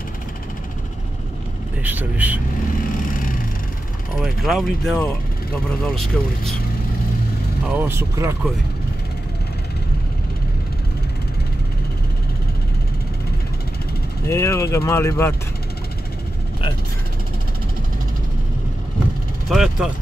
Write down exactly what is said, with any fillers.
Ništa više. Ovo je glavni deo Dobrodolske ulice, a ovo su krakovi. I evo ga mali bater. Eto. To je to.